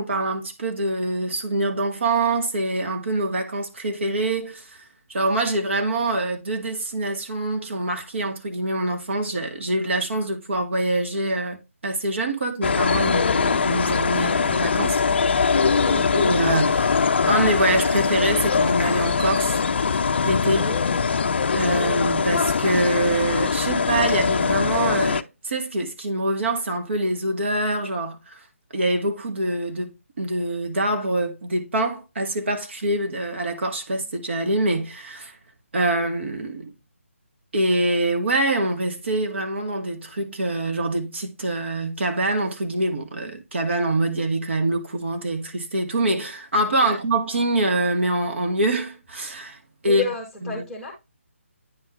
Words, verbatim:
On parle un petit peu de souvenirs d'enfance et un peu nos vacances préférées. Genre moi j'ai vraiment euh, deux destinations qui ont marqué entre guillemets mon enfance. J'ai, j'ai eu de la chance de pouvoir voyager euh, assez jeune quoi, que mes parents ils nous amenaient en vacances. Et euh, un de mes voyages préférés c'est quand on allait en Corse l'été. Euh, parce que je sais pas, il y avait vraiment... euh, Tu sais ce que, ce qui me revient c'est un peu les odeurs, genre il y avait beaucoup de, de, de- d'arbres, euh, des pins assez particuliers euh, à la Corse, je sais pas si t'es déjà allé, mais euh, et ouais, on restait vraiment dans des trucs, euh, genre des petites euh, cabanes, entre guillemets. Bon, euh, cabanes en mode, il y avait quand même l'eau courante, l'électricité et tout, mais un peu un camping, euh, mais en, en mieux. Et Et euh, ça t'avais quel âge?